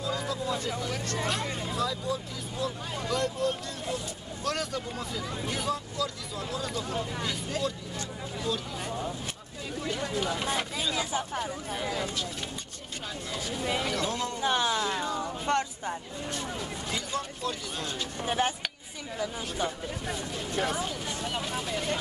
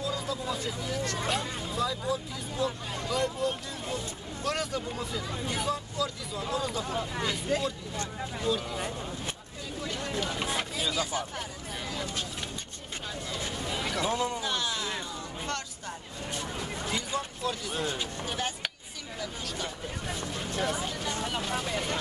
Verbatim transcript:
Orası da bulması. Sahip bol, diz bol, bay bol, diz bol. Orası da bulması. Diz var, or diz var. Orası da bol. Diz, or diz. Or diz. No, no, no. No, first time. Diz var, or diz var. The best simple, non stop.